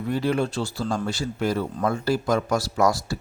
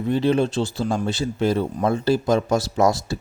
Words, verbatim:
వీడియోలో చూస్తున్న మెషిన్ పేరు మల్టీపర్పస్ ప్లాస్టిక్